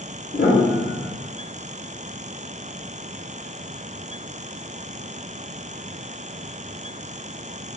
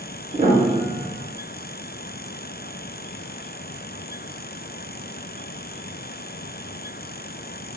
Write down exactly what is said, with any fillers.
(no speech)